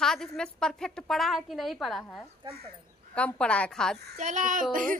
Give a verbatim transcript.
खाद इसमें परफेक्ट पड़ा है कि नहीं पड़ा है? कम पड़ा है। कम पड़ा है खाद। चलो तो